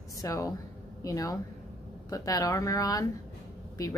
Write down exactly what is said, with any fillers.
So, you know, put that armor on, be